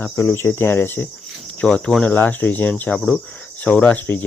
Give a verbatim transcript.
આપેલું છે ત્યાં રહેશે. ચોથું અને લાસ્ટ રિજિયન છે આપણું સૌરાષ્ટ્ર રિજિયન.